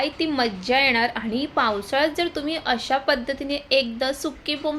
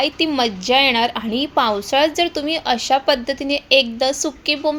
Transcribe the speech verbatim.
ती मज्जा येणार। आणि पावसाळ्यात जर तुम्ही अशा पद्धतीने एकदा सुके बोंबील